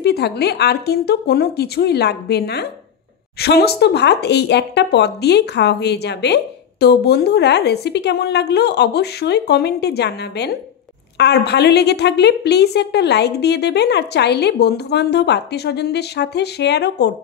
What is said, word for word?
Recipe থাকলে আর কিন্তু কোনো কিছুই লাগবে না। সমস্ত ভাত এই একটা পদ দিয়েই খাওয়া হয়ে যাবে। তো বন্ধুরা, রেসিপি কেমন লাগলো অবশ্যই কমেন্টে জানাবেন। আর ভালো লেগে থাকলে প্লিজ একটা লাইক দিয়ে দেবেন, আর চাইলে বন্ধুবান্ধব আত্মীয় স্বজনদের সাথে শেয়ারও করতে